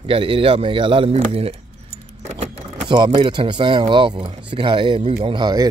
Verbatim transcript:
Got to edit out, man. Got a lot of music in it. So I made her turn the sound off, or see how I add music. I don't know how to add it.